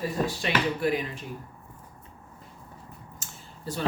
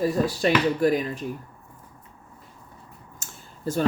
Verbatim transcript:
exchange of good energy. Is what